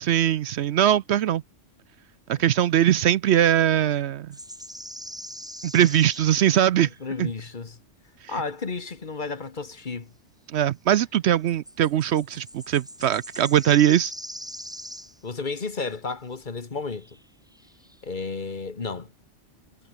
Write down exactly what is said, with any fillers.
Sim, sim. Não, pior que não. A questão dele sempre é... imprevistos, assim, sabe? Imprevistos. Ah, é triste que não vai dar pra tu assistir. É, mas e tu, tem algum, tem algum show que você, tipo, que você aguentaria isso? Vou ser bem sincero, tá? Com você nesse momento. É... Não.